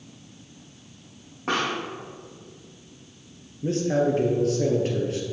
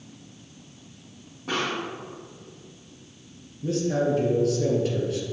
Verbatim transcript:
Miss Abigail's sanitary store.